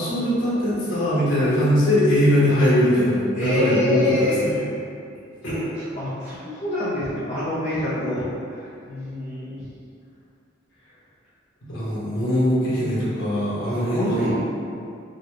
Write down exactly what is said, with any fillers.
それ歌ったやつだ、みたいな感じで映画に入るみたいな流れを追ってたんですね。あ、そうなんですね。あの名作を。うーん。あの、もののけ姫とか、あの辺の、はい。